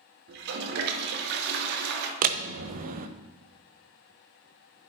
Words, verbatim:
(no speech)